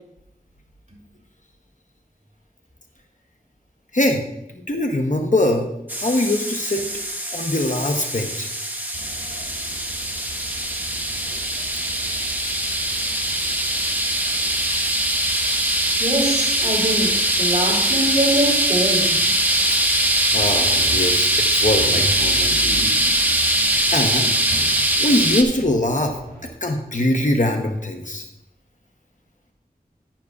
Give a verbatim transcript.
Hey, do you remember how we used to sit on the last bench? Yes, I do. Last month was my own. Ah, yes, it was my home. And we used to laugh at completely random things.